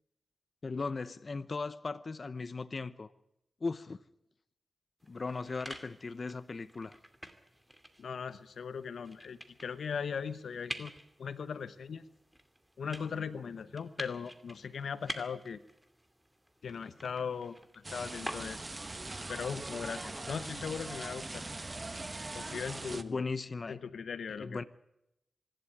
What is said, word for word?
Perdón, es en todas partes al mismo tiempo. Uf, bro, no se va a arrepentir de esa película. No, no, sí, seguro que no. Eh, Y creo que ya había visto, ya he visto una que otra reseñas, una que otra recomendación, pero no, no sé qué me ha pasado que, que no he estado, no he estado dentro de eso. Pero, uf, no, gracias. No, estoy seguro que me va a gustar. Confío en Es tu, buenísima. en tu criterio de lo Es que... buen-